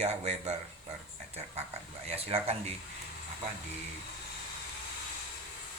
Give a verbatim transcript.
ya Weber per meter pangkat dua. Ya silakan di apa di